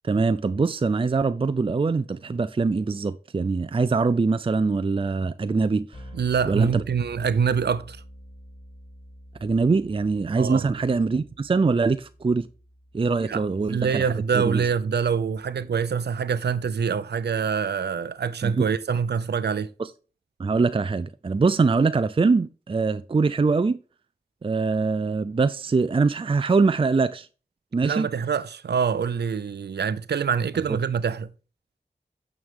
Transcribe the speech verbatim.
تمام. طب بص، انا عايز اعرف برضو الاول انت بتحب افلام ايه بالظبط؟ يعني عايز عربي مثلا ولا اجنبي؟ لا، ولا انت بت- ممكن اجنبي اكتر. اجنبي؟ يعني عايز اه، مثلا حاجه امريكي مثلا ولا ليك في الكوري؟ ايه رايك لو يعني اقول لك على ليا في حاجه ده كوري وليا مثلا؟ في ده، لو حاجة كويسة مثلا حاجة فانتزي او حاجة اكشن كويسة ممكن اتفرج عليه. بص، هقول لك على حاجه. انا بص انا هقول لك على فيلم آه كوري حلو قوي. آه بس انا مش هحاول ما احرقلكش. لا، ما ماشي. تحرقش، اه قول لي يعني بتتكلم عن ايه كده من غير ما تحرق.